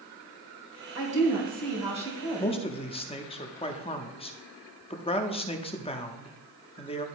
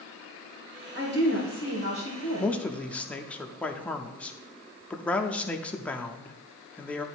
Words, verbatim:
I do not see how she could. Most of these snakes are quite harmless, but rattlesnakes abound, and they are